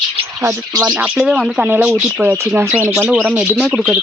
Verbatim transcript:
அது வந்து அப்படியே வந்து தண்ணியெல்லாம் ஊற்றிட்டு போயாச்சுங்க. ஸோ எனக்கு வந்து உரம் எதுவுமே கொடுக்குறது